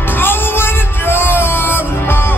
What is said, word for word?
I wanna drive